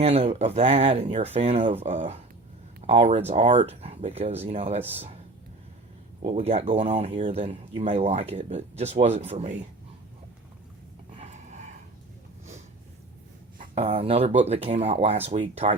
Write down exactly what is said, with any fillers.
fan of, of that, and you're a fan of uh, Allred's art, because, you know, that's what we got going on here, then you may like it, but it just wasn't for me. Uh, another book that came out last week, Titan